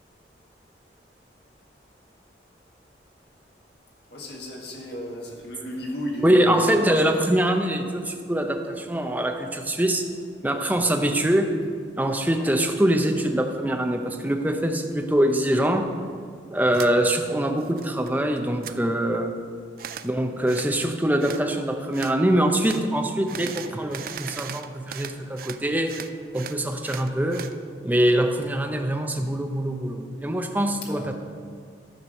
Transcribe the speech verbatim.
Ouais, c'est euh, le niveau. Il est... Oui, en fait, euh, la première année est dure, surtout l'adaptation à la culture suisse. Mais après, on s'habitue. Ensuite, euh, surtout les études de la première année, parce que le P F L, c'est plutôt exigeant. Euh, surtout, on a beaucoup de travail, donc, euh, donc euh, c'est surtout l'adaptation de la première année. Mais ensuite, ensuite dès qu'on prend le rythme, ça va, on peut faire des trucs à côté, on peut sortir un peu. Mais la première année, vraiment, c'est boulot, boulot, boulot. Et moi, je pense, toi, t'as